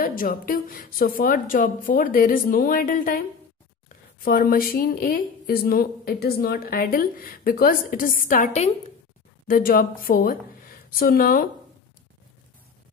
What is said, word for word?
job two. So for job four there is no idle time. For machine A is no, it is not idle because it is starting the job four. So now